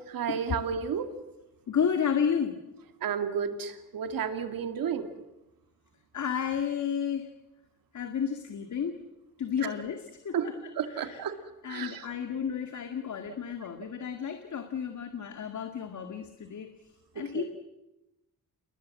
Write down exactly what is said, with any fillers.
Hi, how are you? Good, how are you? I'm good. What have you been doing? I have been just sleeping, to be honest. And I don't know if I can call it my hobby, but I'd like to talk to you about my about your hobbies today. And if Okay.